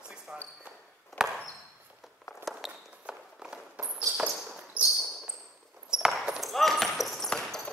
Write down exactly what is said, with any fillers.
six five.